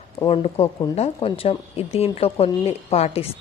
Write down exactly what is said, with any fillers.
వండుకోకుండా కొంచెం దీంట్లో కొన్ని పాటిస్తే